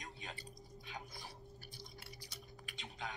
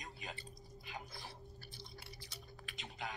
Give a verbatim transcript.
New Year, tháng số. Chúng ta